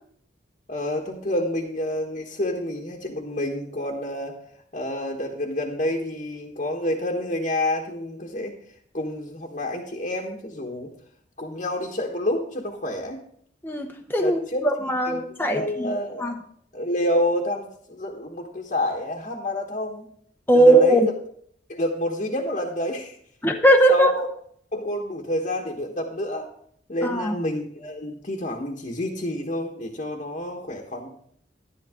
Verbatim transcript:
Ờ, thông thường mình, ờ, ngày xưa thì mình hay chạy một mình, còn, ờ, ờ, đợt gần gần đây thì có người thân, người nhà thì mình có sẽ cùng hoặc là anh chị em sẽ rủ cùng nhau đi chạy một lúc cho nó khỏe. Ừm, thế Đợt trước thường thì mà mình cũng chạy thì đã à. liều tham dự một cái giải half marathon, từ đợt đấy Ồ! được được một duy nhất một lần đấy, sau không có đủ thời gian để luyện tập nữa, nên, a, À. mình, ờ, thi thoảng mình chỉ duy trì thôi để cho nó khỏe khoắn.